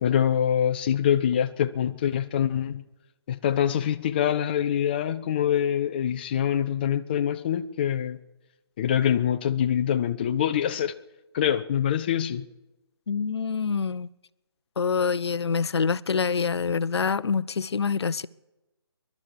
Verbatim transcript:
Pero sí creo que ya a este punto ya están, está tan sofisticadas las habilidades como de edición y tratamiento de imágenes que, que creo que el mismo ChatGPT también te lo podría hacer. Creo, me parece que sí. Mm. Oye, me salvaste la vida, de verdad, muchísimas gracias.